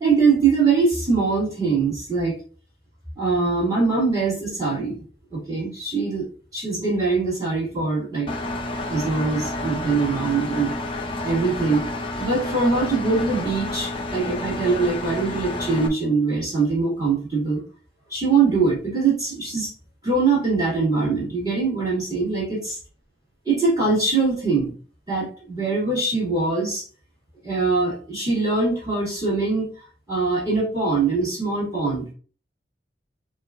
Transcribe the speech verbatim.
Like there's, these are very small things. Like uh, my mom wears the sari. Okay, she she's been wearing the sari for like as long as we've been around and everything. But for her to go to the beach, like if I tell her like why don't you like change and wear something more comfortable, she won't do it because it's she's grown up in that environment. You getting what I'm saying? Like it's it's a cultural thing that wherever she was, uh, she learned her swimming uh, in a pond, in a small pond.